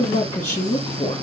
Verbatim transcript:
What could she look for?